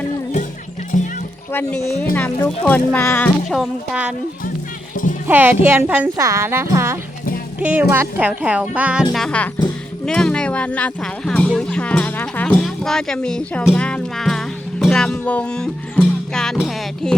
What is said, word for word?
วันนี้นำทุกคนมาชมการแห่เทียนพรรษานะคะที่วัดแถวแถวบ้านนะคะเนื่องในวันอาสาฬหบูชานะคะก็จะมีชาวบ้านมารำวงการแห่เทียน